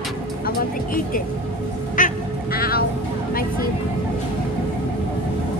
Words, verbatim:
I want to eat it. Ah, ow, my teeth.